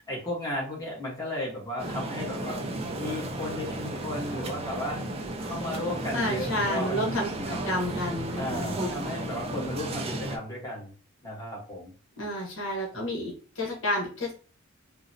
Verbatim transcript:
ไอ้พวกงานพวกเนี้ย มันก็เลยแบบว่าทำให้แบบว่ามีคนเป็นสิบ คน หรือว่าแบบว่าเข้ามาร่วมกันอา เยอะ ใช่ ก็ มาร่วมทำกิจกรรมกัน อา อืทำให้แบบว่าคนมาร่วมทำกิจกรรมด้วยกันนะครับผม อา ใช่ แล้วก็มีอีกเทศกาล เทศ